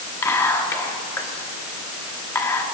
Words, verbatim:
Algex.